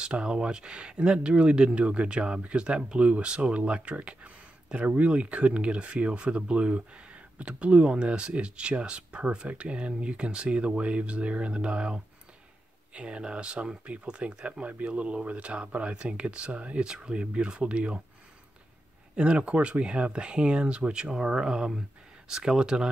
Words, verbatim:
style of watch, and that really didn't do a good job because that blue was so electric that I really couldn't get a feel for the blue. But the blue on this is just perfect, and you can see the waves there in the dial. And uh, some people think that might be a little over the top, but I think it's uh, it's really a beautiful deal. And then, of course, we have the hands, which are um, skeletonized.